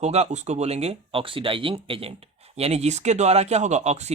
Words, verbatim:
होगा उसको बोलेंगे ऑक्सीडाइजिंग एजेंट, यानी जिसके द्वारा क्या होगा ऑक्सी